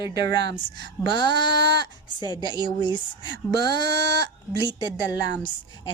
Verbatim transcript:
the rams. Ba, said the Ewes. Ba, bleated the lambs. And